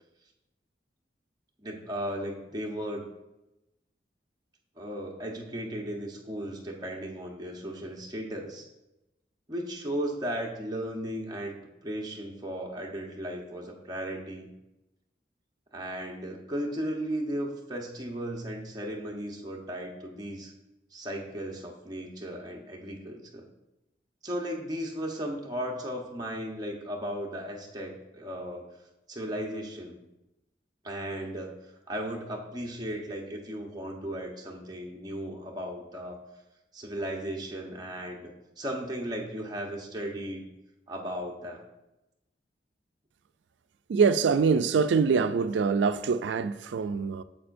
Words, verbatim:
They, uh, like they were uh, educated in the schools depending on their social status, which shows that learning and preparation for adult life was a priority. And uh, culturally, their festivals and ceremonies were tied to these cycles of nature and agriculture. So, like, these were some thoughts of mine, like, about the Aztec uh, civilization. And uh, I would appreciate, like, if you want to add something new about the civilization and something like you have studied about them. Yes, I mean, certainly I would uh, love to add from uh,